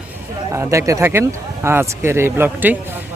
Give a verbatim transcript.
দেখতে থাকেন আজকের এই ব্লগটি।